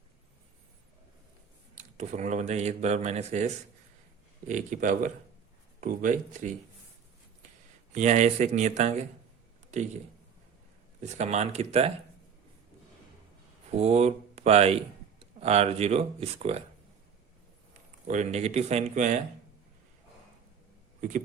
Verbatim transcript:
तो फॉर्मूला बन जाएगा एच बराबर माइनस एस ए की पावर टू बाई थ्री। यहाँ एस एक नियतांक है, ठीक है, इसका मान कितना है four pi are zero square. और नेगेटिव साइन क्यों है, क्योंकि